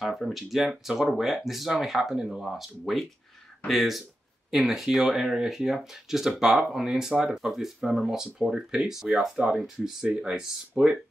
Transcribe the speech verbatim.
uh, pretty much again, it's a lot of wear. This has only happened in the last week. Is in the heel area here, just above on the inside of, of this firmer, more supportive piece, we are starting to see a split